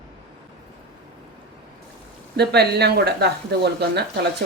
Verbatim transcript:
ഇതിപ്പോൾ എല്ലാം കൂടെ ഇതാ ഇതുപോലൊക്കെ ഒന്ന് തിളച്ച്